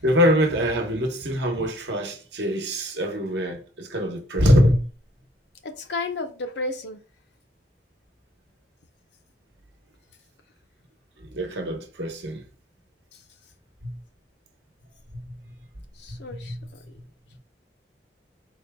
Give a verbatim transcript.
The environment I have been noticing how much trash there is everywhere. It's kind of depressing. It's kind of depressing. They're kind of depressing. Sorry, sorry.